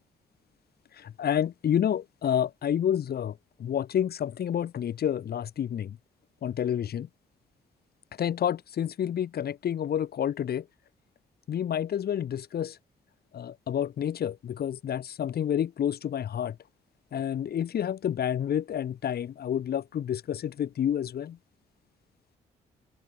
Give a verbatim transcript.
And you know, uh, I was uh, watching something about nature last evening on television, and I thought since we'll be connecting over a call today, we might as well discuss uh, about nature because that's something very close to my heart. And if you have the bandwidth and time, I would love to discuss it with you as well.